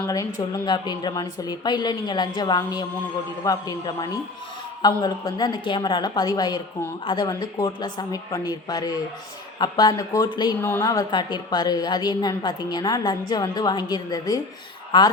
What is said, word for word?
வாங்கலைன்னு சொல்லுங்கள் அப்படின்ற மாதிரி சொல்லியிருப்பா. இல்லை நீங்கள் லஞ்சம் வாங்கினிய மூணு கோடி ரூபா அப்படின்ற மாதிரி அவங்களுக்கு வந்து அந்த கேமராவில் பதிவாகிருக்கும். அதை வந்து கோர்ட்டில் சப்மிட் பண்ணியிருப்பார். அப்போ அந்த கோர்ட்டில் இன்னொன்று அவர் காட்டியிருப்பார். அது என்னன்னு பார்த்தீங்கன்னா, லஞ்சம் வந்து வாங்கியிருந்தது